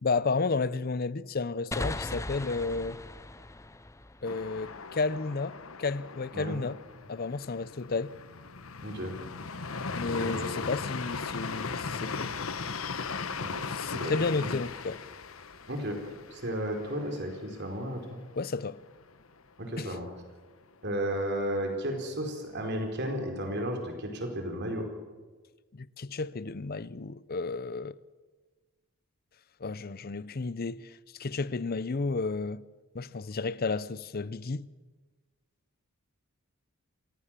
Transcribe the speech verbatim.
Bah apparemment dans la ville où on habite, il y a un restaurant qui s'appelle euh, euh, Kaluna. Kal- ouais, Mhm. Kaluna. Apparemment c'est un resto thaï. Ok. Mais je sais pas si, si, si c'est vrai. C'est très bien noté en tout cas. Ok. C'est euh, toi, là, c'est à qui? C'est à moi, là, toi? Ouais, c'est à toi. Ok, c'est à moi. Euh, quelle sauce américaine est un mélange de ketchup et de mayo? Du ketchup et de mayo. Euh... ah, j'en j'en ai aucune idée. Du ketchup et de mayo, euh, moi je pense direct à la sauce Biggie.